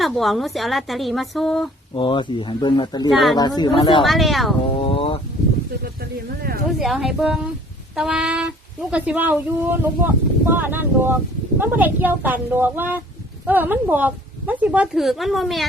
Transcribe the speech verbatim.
ถ้าบอกหนูสิเอาลอตเตอรี่มาสู้โอ้สิให้เบิ่งลอตเตอรี่แล้วว่าซื้อมาแล้วซื้อมาแล้วโอ้ซื้อลอตเตอรี่มาแล้วหนูสิเอาให้เบิ่งแต่ว่าหนูก็สิเว้าอยู่หนูบ่บ่นั่นดอกมันบ่ได้เกี่ยวกันดอกว่าเออมันบอกมันสิบ่ถูกมันบ่แม่น